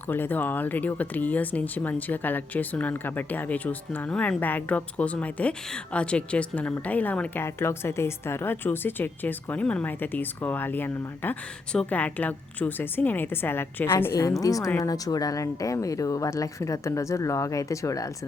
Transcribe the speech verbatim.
చూసుకోలేదు. ఆల్రెడీ ఒక three years నుంచి మంచిగా కలెక్ట్ చేస్తున్నాను కాబట్టి అవే చూస్తున్నాను. అండ్ బ్యాక్ డ్రాప్స్ కోసం అయితే చెక్ చేస్తున్నాను అనమాట. ఇలా మన క్యాటలాగ్స్ అయితే ఇస్తారు, అది చూసి చెక్ చేసుకొని మనం అయితే తీసుకోవాలి అన్నమాట. సో క్యాటలాగ్ చూసేసి నేనైతే సెలెక్ట్ చేసి ఏం తీసుకున్నానో చూడాలంటే మీరు వరలక్ష్మి వ్రతం రోజు వ్లాగ్ అయితే చూడాల్సింది.